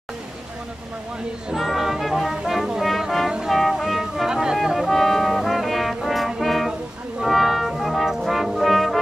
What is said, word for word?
Each one of them are one. I've had that.